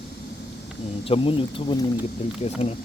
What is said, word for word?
음, 전문 유튜버님들께서는